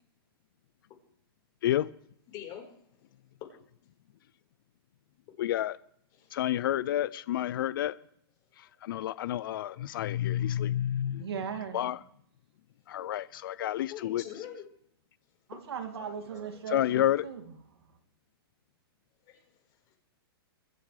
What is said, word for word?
Deal? Deal. We got Tanya heard that. Shemai heard that. I know. I know. Uh, Nasiah here. He sleep. Yeah, I heard. Bar. All right. So I got at least two witnesses. I'm trying to follow some instructions. Tanya, you heard it?